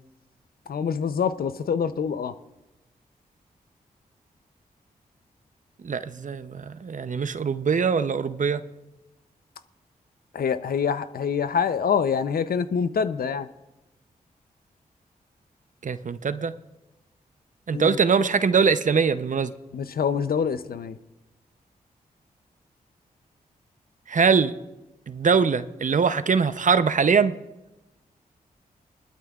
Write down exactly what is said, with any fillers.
هو مش بالظبط بس تقدر تقول اه. لا ازاي بقى؟ يعني مش أوروبية ولا أوروبية؟ هي هي هي ح- اه يعني هي كانت ممتدة يعني. كانت ممتدة. انت قلت مم. ان هو مش حاكم دولة إسلامية بالمناسبة. مش هو مش دولة إسلامية. هل الدولة اللي هو حاكمها في حرب حاليا؟